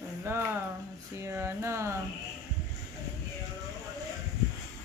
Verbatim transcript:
Wala, sira na.